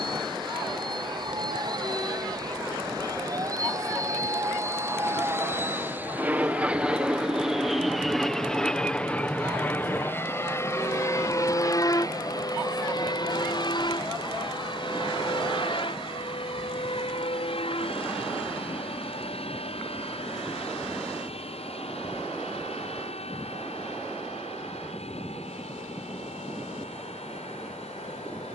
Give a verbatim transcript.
(no speech)